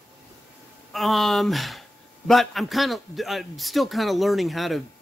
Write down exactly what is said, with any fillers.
Um, but I'm kind of, I'm still kind of learning how to